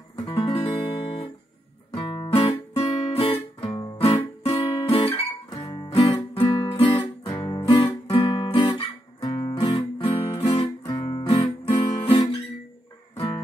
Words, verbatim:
(no speech)